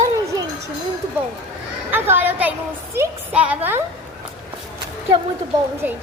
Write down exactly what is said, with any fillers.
Olha, gente, muito bom. Agora eu tenho o Six Seven, que é muito bom, gente.